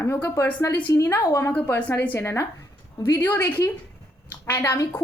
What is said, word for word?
আমি ওকে পার্সোনালি চিনি না, ও আমাকে পার্সোনালি চেনে না, ভিডিও দেখি অ্যান্ড আমি খুব